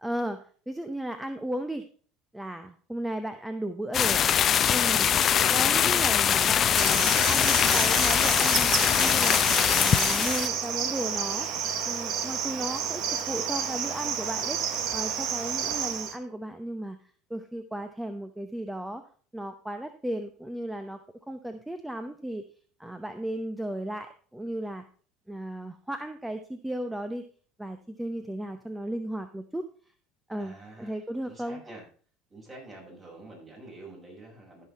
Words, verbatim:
Ờ, ví dụ như là ăn uống đi, là hôm nay bạn ăn đủ bữa rồi. Ừm, có những ngày mà bạn, ờ, ăn cái món đồ ăn vặt, cũng như là, ờ, mua những cái món đồ nó, ừm, mặc dù nó sẽ phục vụ cho cái bữa ăn của bạn đấy, ờ, cho cái những lần ăn của bạn, nhưng mà đôi khi quá thèm một cái gì đó nó quá đắt tiền, cũng như là nó cũng không cần thiết lắm thì, à, bạn nên dời lại, cũng như là, à, hoãn cái chi tiêu đó đi và chi tiêu như thế nào cho nó linh hoạt một chút. Ờ, bạn À, thấy có được chính không? xác nha, chính xác nha. Bình thường á mình dễ nghịu mình đi đó là mình